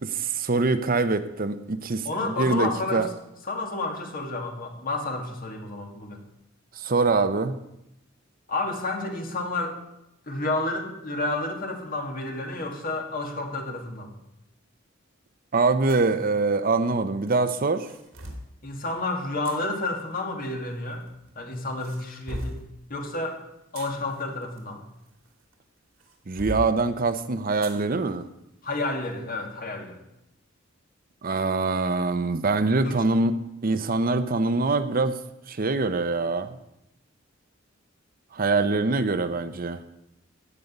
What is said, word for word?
Soruyu kaybettim. İki, Ona, o bir zaman sana bir, dakika. sana o zaman bir şey soracağım. ama Ben sana bir şey sorayım o zaman bugün. Sor abi. Abi sence insanlar rüyaları, rüyaları tarafından mı belirleniyor yoksa alışkanlıkları tarafından mı? Abi e, anlamadım. Bir daha sor. İnsanlar rüyaları tarafından mı belirleniyor? Yani insanların kişiliği yoksa alışkanlıkları tarafından mı? Rüyadan kastın hayalleri mi? Hayalleri, evet hayalleri. Eee, bence Hiç. tanım insanları tanımlamak biraz şeye göre ya. Hayallerine göre bence.